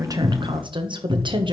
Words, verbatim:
returned Constance, with a tinge